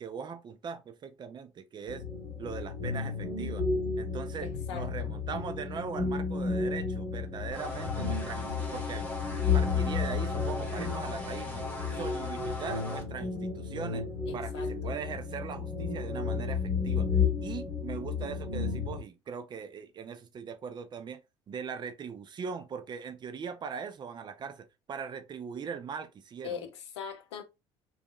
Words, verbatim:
que vos apuntás perfectamente, que es lo de las penas efectivas. Entonces Exacto. nos remontamos de nuevo al marco de derecho, verdaderamente, porque partiría de ahí, supongo que no, la raíz, solidificar nuestras instituciones Exacto. para que se pueda ejercer la justicia de una manera efectiva. Y me gusta eso que decís vos, y creo que en eso estoy de acuerdo también, de la retribución, porque en teoría para eso van a la cárcel, para retribuir el mal que hicieron. Exactamente.